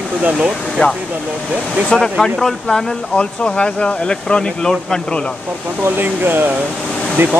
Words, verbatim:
To the load, you yeah. can see the load there. This so the control panel also has an electronic load controller for controlling uh, the